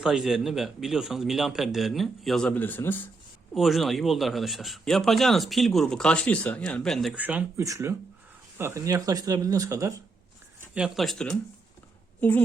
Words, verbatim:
voltaj değerini ve biliyorsanız miliamper değerini yazabilirsiniz. Orijinal gibi oldu arkadaşlar. Yapacağınız pil grubu kaçlıysa, yani bendeki şu an üçlü. Bakın yaklaştırabildiğiniz kadar yaklaştırın. Uzun